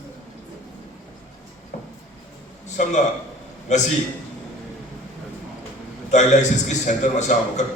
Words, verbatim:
ꯁꯝꯅ ꯉꯁꯤ ꯗꯥꯏꯂꯥꯏꯁꯤꯁꯀꯤ ꯁꯦꯟꯇꯔ ꯃꯆꯥ ꯑꯃꯈꯛ